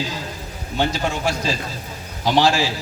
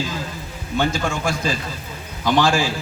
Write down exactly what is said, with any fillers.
मंच पर उपस्थित हमारे